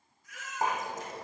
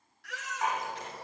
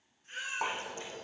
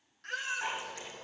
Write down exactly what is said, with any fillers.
(no speech)